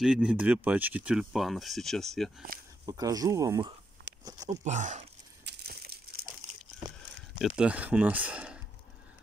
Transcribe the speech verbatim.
последние две пачки тюльпанов. Сейчас я покажу вам их. Опа. Это у нас